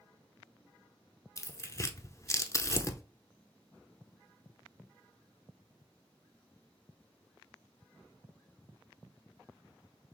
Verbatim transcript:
(no speech)